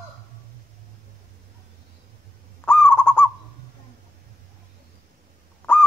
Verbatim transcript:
(no speech)